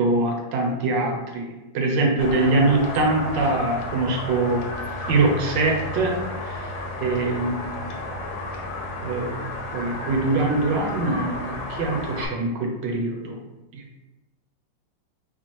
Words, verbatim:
a tanti altri. Per esempio degli anni ottanta conosco i Roxette, e, e poi quei Duran Duran, chi altro c'è in quel periodo?